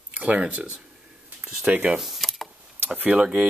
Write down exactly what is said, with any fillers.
clearances. Just take a, a feeler gauge.